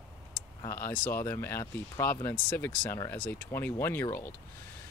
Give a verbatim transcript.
Uh, I saw them at the Providence Civic Center as a twenty-one-year-old.